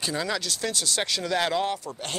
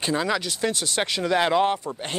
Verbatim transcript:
Can I not just fence a section of that off or